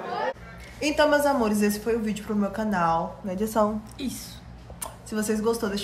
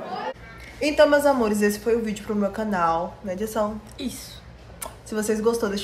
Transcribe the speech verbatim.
Então, meus amores, esse foi o vídeo pro meu canal, na edição. Isso. Se vocês gostou, deixa